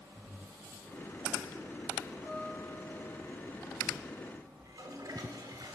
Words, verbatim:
(no speech)